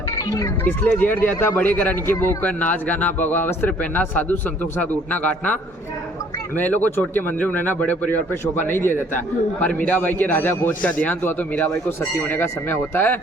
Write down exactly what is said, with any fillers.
इसलिए जेठ दिया था बड़ी कराने की बहू का नाच गाना भगवा वस्त्र पहनना साधु संतों के साथ उठना काटना महलों को छोड़ के मंदिर में रहना बड़े परिवार पे शोभा नहीं दिया जाता है। पर मीराबाई के राजा भोज का देहांत हुआ तो मीराबाई को सती होने का समय होता है